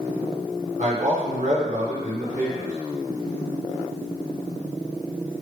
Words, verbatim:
I've often read about it in the papers.